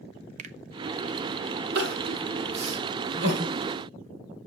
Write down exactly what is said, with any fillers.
(no speech)